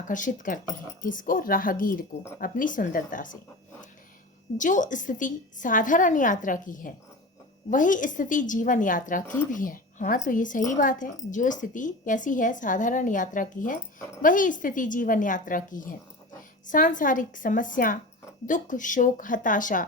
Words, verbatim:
आकर्षित करते हैं। किसको? राहगीर को, अपनी सुंदरता से। जो स्थिति साधारण यात्रा की है वही स्थिति जीवन यात्रा की भी है। हाँ, तो ये सही बात है। जो स्थिति कैसी है? साधारण यात्रा की है, वही स्थिति जीवन यात्रा की है। सांसारिक समस्या, दुख, शोक, हताशा